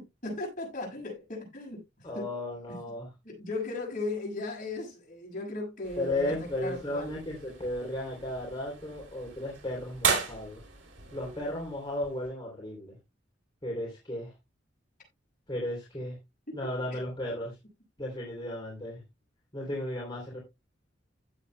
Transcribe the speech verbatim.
Oh, no. Yo creo que ella es, eh, yo creo que Tres detectar personas que se pedorrean a cada rato o tres perros mojados. Los perros mojados huelen horrible. Pero es que, pero es que, no, dame los perros, definitivamente. No tengo ni la más